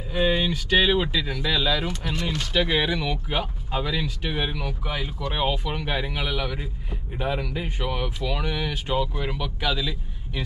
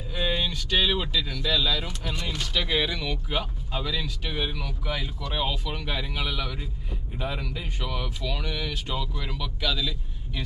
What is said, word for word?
ഇൻസ്റ്റയിൽ വിട്ടിട്ടുണ്ട്. എല്ലാവരും ഒന്ന് ഇൻസ്റ്റ കയറി നോക്കുക. അവർ ഇൻസ്റ്റ കയറി നോക്കുക. അതിൽ കുറേ ഓഫറും കാര്യങ്ങളെല്ലാം അവർ ഇടാറുണ്ട്. ഷോ ഫോണ് സ്റ്റോക്ക് വരുമ്പോൾ ഒക്കെ അതിൽ